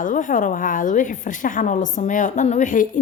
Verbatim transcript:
wuxuu rabaa wixii farshaxan oo la sameeyo dhan wixii